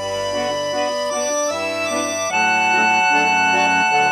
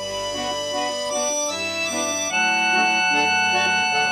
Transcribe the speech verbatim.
(no speech)